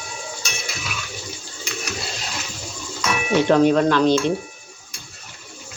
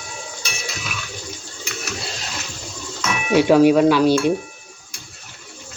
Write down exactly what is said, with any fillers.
এই তো আমি এবার নামিয়ে দিই।